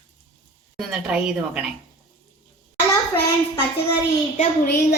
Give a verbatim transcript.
ഇതൊന്ന് ട്രൈ ചെയ്ത് നോക്കണേ. ഹലോ ഫ്രണ്ട്സ്, പച്ചക്കറി ഇട്ട പുളിയും